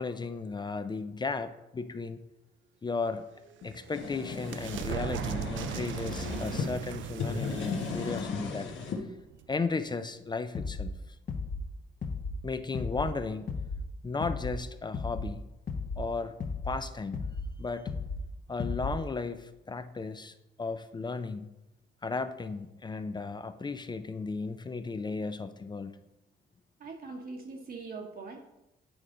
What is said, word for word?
Acknowledging uh, the gap between your expectation and reality increases a certain humanity and curiosity that enriches life itself, making wandering not just a hobby or pastime, but a long life practice of learning, adapting, and uh, appreciating the infinity layers of the world. I completely see your point.